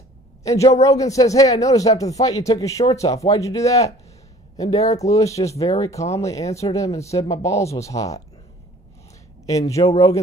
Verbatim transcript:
And Joe Rogan says, hey, I noticed after the fight you took your shorts off. Why'd you do that? And Derek Lewis just very calmly answered him and said, my balls was hot. And Joe Rogan